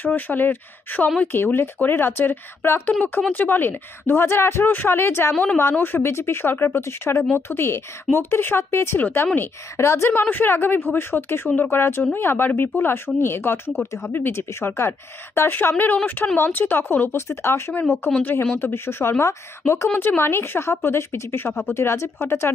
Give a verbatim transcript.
আঠারো সালের সময়কে উল্লেখ করে রাজ্যের প্রাক্তন মুখ্যমন্ত্রী বলেন, দু হাজার আঠারো সালে যেমন মানুষ বিজেপি সরকার প্রতিষ্ঠার মধ্য দিয়ে মুক্তির স্বাদ পেয়েছিল, তেমনি রাজ্যের মানুষের আগামী ভবিষ্যৎকে সুন্দর করার জন্যই আবার বিপুল আসন নিয়ে গঠন করতে হবে বিজেপি সরকার। তার সামনের অনুষ্ঠান মঞ্চে তখন উপস্থিত আসামের মুখ্যমন্ত্রী হেমন্ত বিশ্ব শর্মা, মুখ্যমন্ত্রী মানিক সাহা, প্রদেশ বিজেপি সভাপতি রাজীব ভট্টাচার্য,